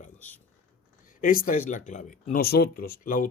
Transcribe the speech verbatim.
Esta es la clave. Nosotros, la